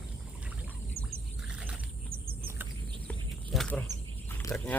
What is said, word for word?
Gas bro, treknya